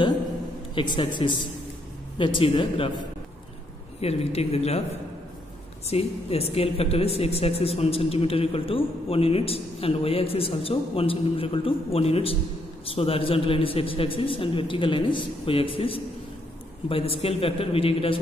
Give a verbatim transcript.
the x-axis. Let's see the graph. Here we take the graph. See, the scale factor is x-axis one centimeter equal to one units and y-axis also one centimeter equal to one units. So the horizontal line is x-axis and vertical line is y-axis. By the scale factor we take it as